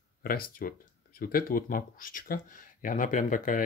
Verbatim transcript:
растет. То есть вот это вот макушечка, и она прям такая